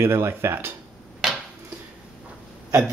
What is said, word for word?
together like that.